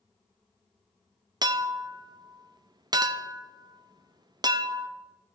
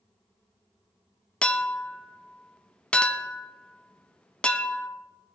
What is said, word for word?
(no speech)